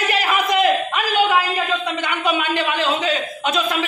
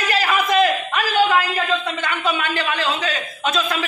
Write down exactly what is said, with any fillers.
यहाँ से अन्य लोग आएंगे जो संविधान को मानने वाले होंगे और जो